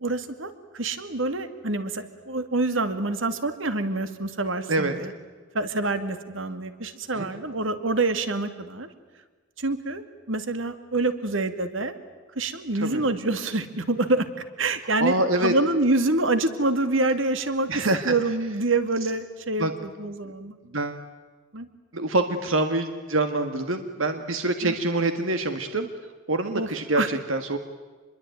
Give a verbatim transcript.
Orası da kışın, böyle, hani, mesela o o yüzden dedim, hani, sen sordun ya hangi mevsimi seversin diye, Evet. fe severdim eskiden diye. Kışı Hı hı. severdim ora orada yaşayana kadar. Çünkü mesela öyle kuzeyde de kışın yüzün Tabii. acıyor sürekli olarak. A! Yani, Evet. havanın yüzümü acıtmadığı bir yerde yaşamak istiyorum diye, böyle, şey Bak, yapıyordum o zamanlar. ben Hı. de ufak bir travmayı canlandırdın. Ben bir süre Çek Hı. Cumhuriyeti'nde yaşamıştım. Oranın da Of! kışı gerçekten soğuk